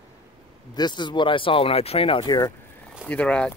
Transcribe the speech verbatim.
this is what I saw when I train out here, either at